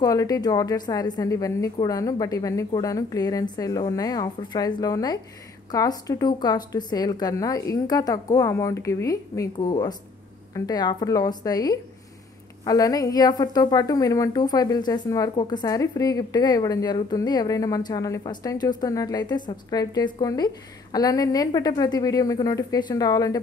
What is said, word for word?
Quality georgette saris అండి ఇవన్నీ కూడాను. బట్ ఇవన్నీ కూడాను క్లియరెన్స్ సేల్లో ఉన్నాయి, ఆఫర్ ప్రైస్లో ఉన్నాయి. కాస్ట్ టు కాస్ట్ సేల్ కన్నా ఇంకా తక్కువ అమౌంట్కి ఇవి మీకు అంటే ఆఫర్లో వస్తాయి. అలానే ఈ ఆఫర్తో పాటు మినిమం టూ ఫైవ్ బిల్ చేసిన వరకు ఒకసారి ఫ్రీ గిఫ్ట్గా ఇవ్వడం జరుగుతుంది. ఎవరైనా మన ఛానల్ని ఫస్ట్ టైం చూస్తున్నట్లయితే సబ్స్క్రైబ్ చేసుకోండి. అలానే నేను పెట్టే ప్రతి వీడియో మీకు నోటిఫికేషన్ రావాలంటే